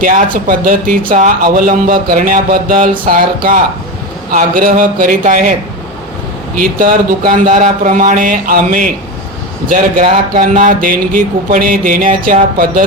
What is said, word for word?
त्याच पद्धतीचा अवलंब करण्याबद्दल सारखा आग्रह करीत आहेत। इतर दुकानदाराप्रमाणे आम्ही जर ग्राहकांना देणगी कुपने देण्याच्या पद्धत